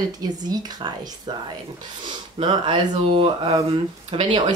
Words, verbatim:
werdet ihr siegreich sein. Ne? Also, ähm, wenn ihr euch